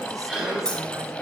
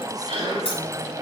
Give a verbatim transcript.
(no speech)